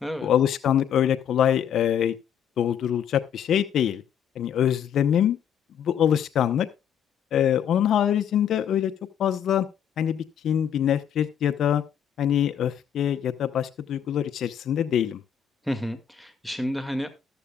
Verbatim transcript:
Bu Evet. alışkanlık öyle kolay, eee, doldurulacak bir şey değil. Hani, özlemim bu alışkanlık. Eee, onun haricinde öyle çok fazla, hani, bir kin, bir nefret ya da, hani, öfke ya da başka duygular içerisinde değilim. Hı hı. Şimdi, hani